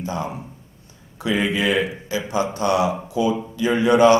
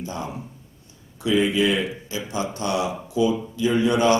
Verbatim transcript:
다음 그에게 에파타 곧 열려라